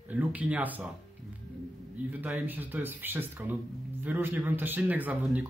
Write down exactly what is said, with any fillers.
Luki Niasa. I wydaje mi się, że to jest wszystko. No, wyróżniłbym też innych zawodników.